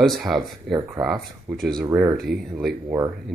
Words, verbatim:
Does have aircraft, which is a rarity in late war